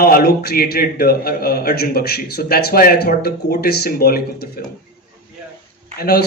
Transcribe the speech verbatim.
how Alok created uh, uh, Arjun Bakshi. So that's why I thought the quote is symbolic of the film. Yeah, and also